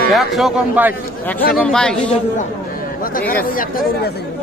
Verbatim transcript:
একশো কম বাইশ একশো কম বাইশ ঠিক আছে।